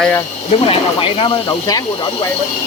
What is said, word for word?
Đứng này là quậy nó mới độ sáng của đỉnh quay mới